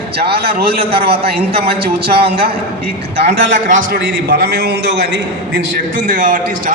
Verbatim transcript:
చాలా రోజుల తర్వాత ఇంత మంచి ఉత్సాహంగా ఈ తాండాల క్రాస్ రోడ్ ఇది బలమేముందో కానీ దీని శక్తి ఉంది కాబట్టి